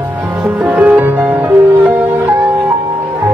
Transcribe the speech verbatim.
(no speech)